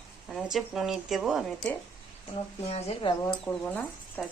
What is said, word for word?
মানে হচ্ছে পনির দেবো, আমি এতে কোনো পেঁয়াজের ব্যবহার করব না। তার